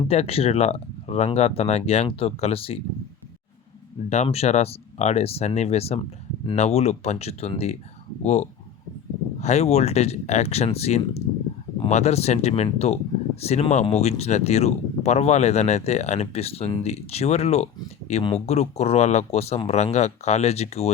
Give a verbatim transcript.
అంత్యాక్షరిలో రంగా తన గ్యాంగ్తో కలిసి డామ్షరాస్ ఆడే సన్నివేశం నవ్వులు పంచుతుంది. ఓ high voltage action scene, mother సెంటిమెంట్తో cinema ముగించిన తీరు పర్వాలేదనైతే అనిపిస్తుంది. చివరిలో ఈ ముగ్గురు కుర్రాళ్ళ కోసం రంగా కాలేజీకి